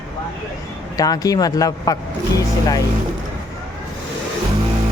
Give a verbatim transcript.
टाँकी मतलब पक्की सिलाई।